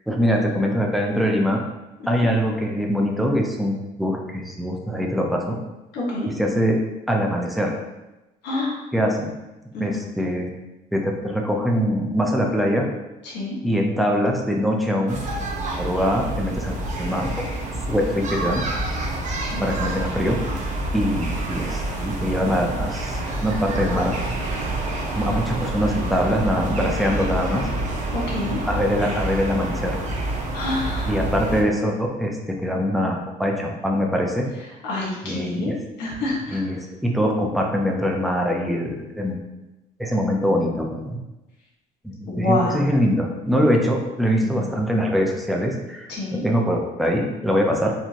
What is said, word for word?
Pues mira, te comento que acá dentro de Lima hay algo que es bien bonito, que es un tour que si gustas ahí te lo paso, Ok. y se hace al amanecer. ¡Ah! ¿Qué hacen? Este, te, te- te recogen, vas a la playa Sí. y en tablas de noche aún, madrugada, te metes al mar, wet free que te dan, para que no tengas frío, y, y es- y te llevan a, a una parte del mar, a muchas personas en tablas, nada, braceando nada más, Ok. a ver el, a ver el amanecer. Y aparte de eso, este, te dan una copa de champán, me parece, Ay, y, ¿qué? es- y, es- y todos comparten dentro del mar ahí el- el- ese momento bonito, ¿no? Este, ese es bien Wow. lindo. No lo he hecho, lo he visto bastante en las redes sociales, lo Sí. tengo por ahí, lo voy a pasar.